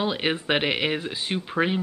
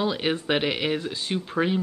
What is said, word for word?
is that it is supreme